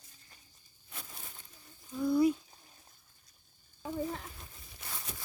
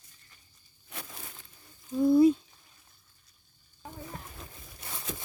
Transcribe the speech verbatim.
เฮ้ย